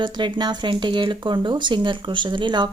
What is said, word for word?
ಥ್ರೆಡ್ನ ಫ್ರಂಟಿಗೆ ಎಳ್ಕೊಂಡು single ಕ್ರೋಶದಲ್ಲಿ lock